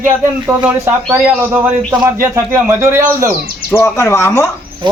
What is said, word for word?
તો થોડી સાફ કરી આલો તો પછી તમારે જે થતી મજૂરી આલ દઉં ચોકર વામો